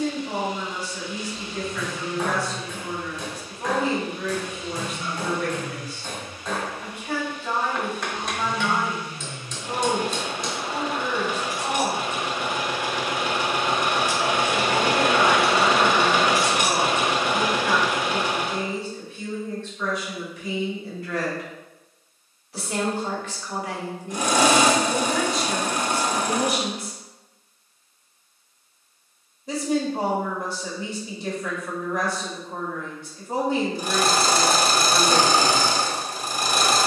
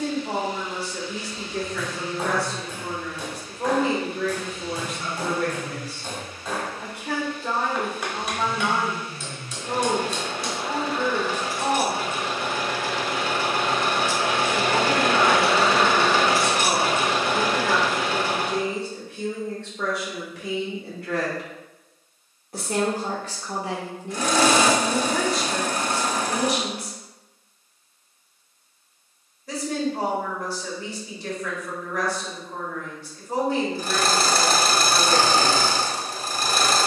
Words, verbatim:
involvements that needs to be different from the rest of the corners. If only the great force of their wickedness. I can't die with all my mind. Roads, all birds, all. Appealing expression of pain and dread. The Sam Clarks called that evening missions. This Min Palmer must at least be different from the rest of the Cornerines, if only in the very